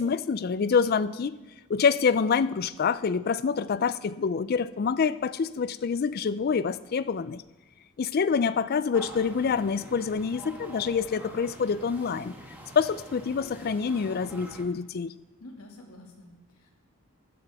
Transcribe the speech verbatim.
Мессенджеры, видеозвонки, участие в онлайн-кружках или просмотр татарских блогеров помогает почувствовать, что язык живой и востребованный. Исследования показывают, что регулярное использование языка, даже если это происходит онлайн, способствует его сохранению и развитию у детей. Ну да, согласна.